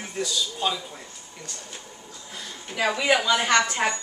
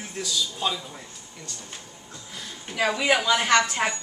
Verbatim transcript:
this potted plant instantly. Now we don't want to have to have